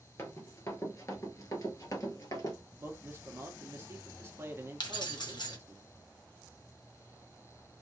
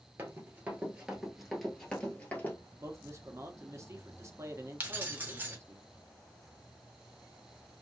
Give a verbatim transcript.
Both mispronounce and mislead the display of an intelligence interest.